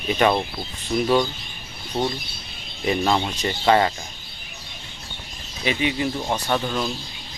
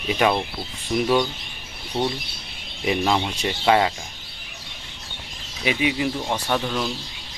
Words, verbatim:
এটাও খুব সুন্দর ফুল, এর নাম হচ্ছে কায়াটা। এটি কিন্তু অসাধারণ